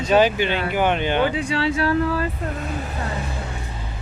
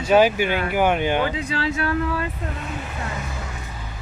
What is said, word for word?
Acayip bir rengi var ya. Orada can canlı varsa alalım bir tane.